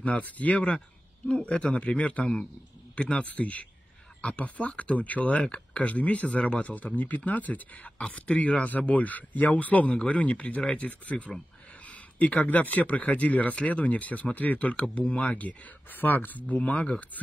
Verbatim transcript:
пятнадцать евро, ну, это, например, там пятнадцать тысяч. А по факту человек каждый месяц зарабатывал там не пятнадцать, а в три раза больше. Я условно говорю, не придирайтесь к цифрам. И когда все проходили расследование, все смотрели только бумаги. Факт в бумагах,